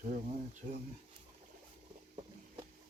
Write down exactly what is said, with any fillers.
조용해 조용해.